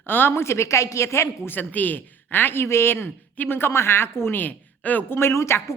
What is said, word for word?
เออมึงจะไปไกลเกลียแทนกูสันติฮะอีเวนที่มึงเข้ามาหากูนี่เออกูไม่รู้จักพวก